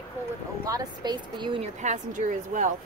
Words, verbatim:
Cool with a lot of space for you and your passenger as well.